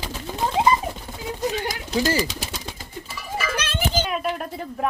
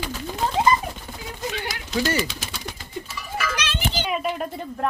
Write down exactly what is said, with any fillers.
ഇവിടെ